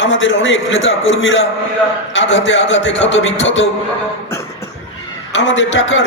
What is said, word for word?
আমাদের অনেক নেতা কর্মীরা আঘাতে আঘাতে ক্ষত বিক্ষত, আমাদের টাকার